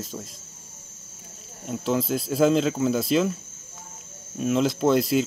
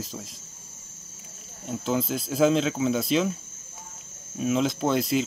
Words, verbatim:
Eso es. Entonces esa es mi recomendación. No les puedo decir